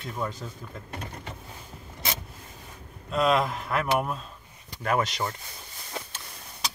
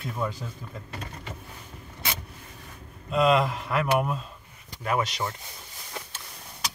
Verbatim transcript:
People are so stupid. Uh, hi Mom. That was short.